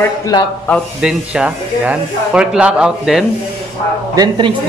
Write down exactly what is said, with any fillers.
Fork lock out din siya. Yan. Fork lock out din. Then, trinks